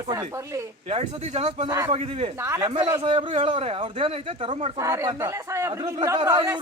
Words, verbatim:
ಎರಡ್ ಸತಿ ಜನ ಸ್ಪಂದನಕ್ಕೆ ಹೋಗಿದೀವಿ. ಎಂ ಎಲ್ ಎ ಸಾಹೇಬ್ರು ಹೇಳವ್ರೆ ಅವ್ರದ್ದೇನೈತೆ ತೆರವು ಮಾಡ್ಕೊಡ್ರಪ್ಪ ಅಂತ. ಅದ್ರ ಪ್ರಕಾರ